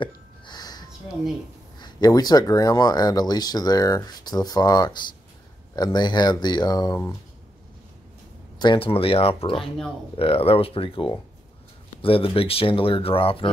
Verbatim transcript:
It's real neat. Yeah, we took Grandma and Alicia there to the Fox, and they had the um, Phantom of the Opera. I know. Yeah, that was pretty cool. They had the big chandelier drop and